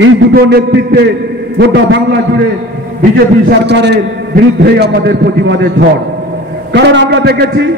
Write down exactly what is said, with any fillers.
এই দুটো নেতৃত্বে গোটা বাংলা জুড়ে বিজেপি সরকারের বিরুদ্ধেই আমাদের প্রতিবাদের ঝড়। কারণ আমরা দেখেছি